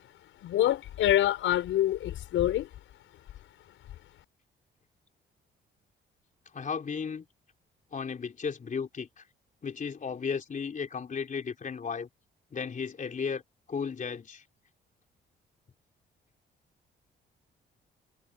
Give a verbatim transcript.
What era are you exploring? I have been on a Bitches Brew kick, which is obviously a completely different vibe than his earlier Cool Judge.